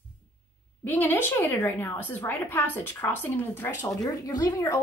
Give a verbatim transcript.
being initiated right now. It says rite of passage, crossing into the threshold. You're, you're leaving your old